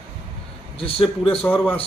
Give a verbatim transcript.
जिससे पूरे शहरवासी